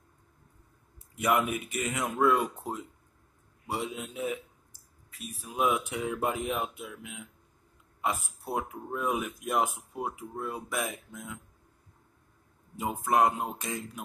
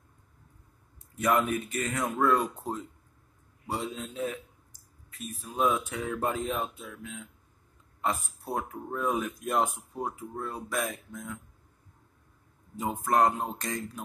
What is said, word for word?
Y'all need to get him real quick. But other than that, peace and love to everybody out there, man. I support the real if y'all support the real back, man. No flaw, no game, no